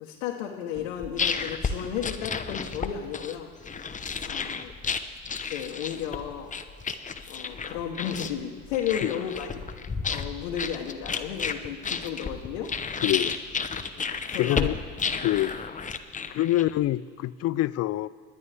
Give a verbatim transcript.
스타트업이나 이런 이런 지원해준다 그건 지원이 아니고요. 어, 네, 오히려 어, 그런 분들이 세금이 너무 많이 어, 무는 게 아닌가 생각이 좀 들 정도거든요. 그래요. 그래서 네. 그러면은 그쪽에서